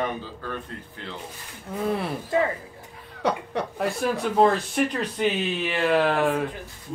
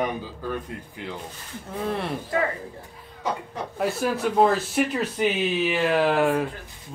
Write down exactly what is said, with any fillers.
Found the earthy feel. Mm. Sorry. I sense a more citrusy. Uh,